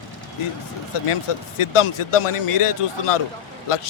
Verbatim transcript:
మేము సిద్ధం సిద్ధమని మీరే చూస్తున్నారు. లక్ష